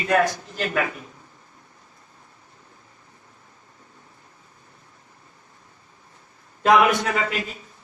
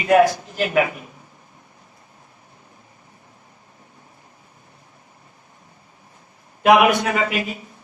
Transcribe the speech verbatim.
dash is a metal. क्या condition है mapping की?